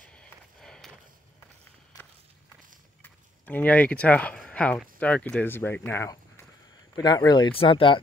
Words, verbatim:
And yeah, you can tell how dark it is right now. But not really, it's not that